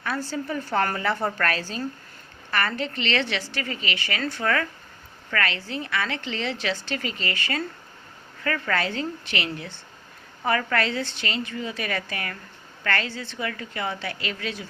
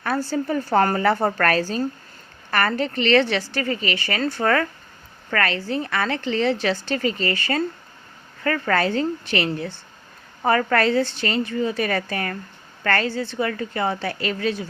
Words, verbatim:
and simple formula for pricing and a clear justification for pricing and a clear justification for pricing changes. और prices change भी होते रहते हैं. Price is equal to क्या होता है, एवरेज